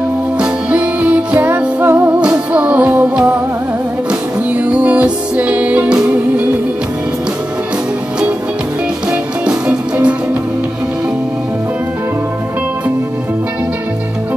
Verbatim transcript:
Be careful for what you say.